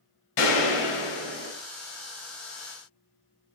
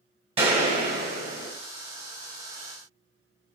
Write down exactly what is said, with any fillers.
(no speech)